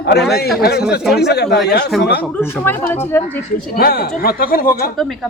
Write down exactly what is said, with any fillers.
अरे नहीं, पुरुष সময় বলেছিলেন যে ছোট মেকআপ